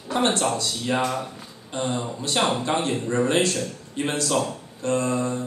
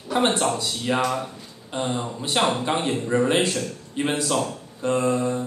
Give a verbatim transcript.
他们早期啊，呃，我们像我们刚刚演的 Revelation、Evensong 跟